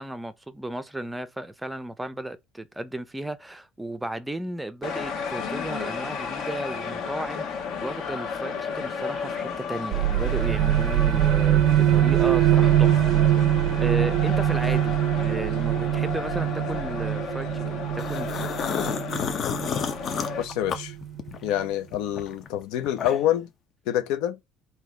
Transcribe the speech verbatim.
أنا مبسوط بمصر إن هي ف- فعلا المطاعم بدأت تتقدم فيها، وبعدين بدأت تظهر أنواع جديدة ومطاعم واخدة الفرايد تشيكن الصراحة في حتة تانية، يعني بدأوا يعملوه آه، بطريقة صراحة تحفة. آه، أنت في العادي آه، لما بتحب مثلا تاكل فرايد تشيكن بتاكل فين؟ بص يا باشا، يعني التفضيل الأول كده كده